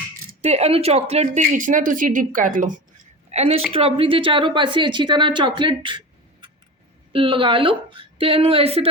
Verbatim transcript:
ਤੇ ਇਹਨੂੰ ਚਾਕਲੇਟ ਦੇ ਵਿੱਚ ਨਾ ਤੁਸੀਂ ਡਿਪ ਕਰ ਲਓ। ਇਹਨੇ ਸਟ੍ਰਾਬੇਰੀ ਦੇ ਚਾਰੋਂ ਪਾਸੇ ਅੱਛੀ ਤਰ੍ਹਾਂ ਚਾਕਲੇਟ ਲਗਾ ਲਓ ਤੇ ਇਹਨੂੰ ਇਸੇ